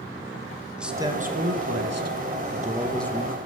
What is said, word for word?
Steps were replaced, the door was removed.